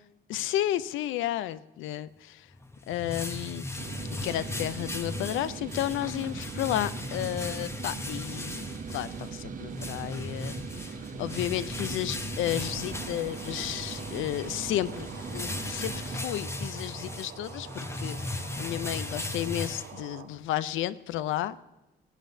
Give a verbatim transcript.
Sim, sim, é. é. Ahm, que era a terra do meu padrasto, então nós íamos para lá. Ah, pá, e claro, estava sempre na praia. Obviamente fiz as, as visitas ah, sempre, sempre que fui, fiz as visitas todas, porque a minha mãe gosta imenso de, de levar gente para lá.